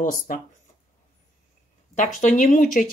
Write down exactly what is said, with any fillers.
просто. Так что не мучайте.